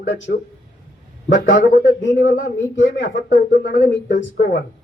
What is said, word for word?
ఉండొచ్చు. బట్ కాకపోతే దీనివల్ల మీకేమి ఎఫెక్ట్ అవుతుంది అన్నది మీకు తెలుసుకోవాలి.